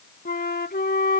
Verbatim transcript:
(no speech)